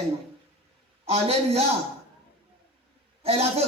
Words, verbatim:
Alléluia. Elle avait